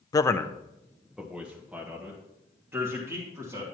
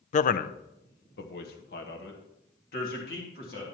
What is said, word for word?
Governor, the voice replied out of it. There's a gate for set